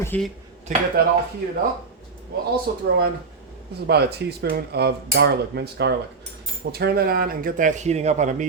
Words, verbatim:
heat to get that all heated up. We'll also throw in, this is about a teaspoon of garlic, minced garlic. We'll turn that on and get that heating up on a medium.